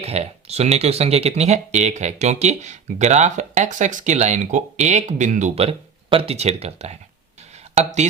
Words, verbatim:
है। शून्य की संख्या कितनी है? एक है, क्योंकि ग्राफ एक्स एक्स की लाइन को एक बिंदु पर प्रतिच्छेद करता है। अब